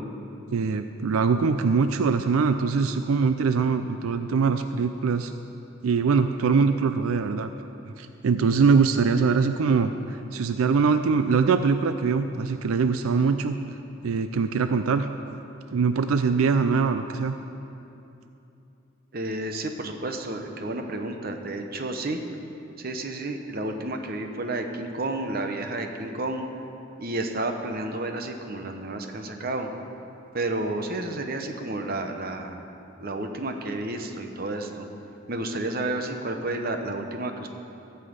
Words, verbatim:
eh, lo hago como que mucho a la semana, entonces estoy como muy interesado en todo el tema de las películas y bueno, todo el mundo que lo rodea, ¿verdad? Entonces me gustaría saber así como si usted tiene alguna última, la última película que vio, así que le haya gustado mucho, eh, que me quiera contar, no importa si es vieja, nueva, lo que sea. Eh, sí, por supuesto, eh, qué buena pregunta. De hecho, sí, sí, sí, sí. La última que vi fue la de King Kong, la vieja de King Kong, y estaba planeando ver así como las nuevas que han sacado. Pero sí, esa sería así como la, la, la última que he visto y todo esto. Me gustaría saber así cuál fue la, la última que